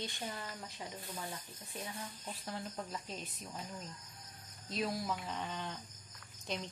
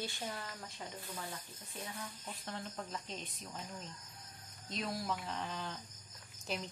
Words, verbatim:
Hindi siya masyadong lumalaki kasi nakakakos naman ng paglaki is yung ano eh, yung mga chemical.